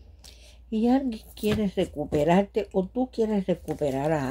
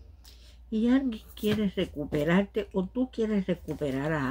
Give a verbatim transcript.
y alguien quiere recuperarte o tú quieres recuperar a